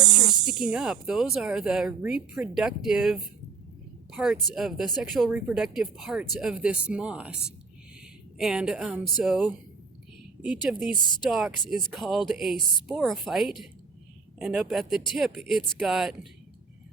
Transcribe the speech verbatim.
sticking up, those are the reproductive parts of the sexual reproductive parts of this moss. And um, so each of these stalks is called a sporophyte, and up at the tip it's got